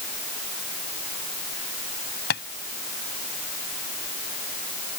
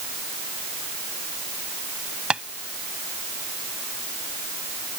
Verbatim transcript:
(no speech)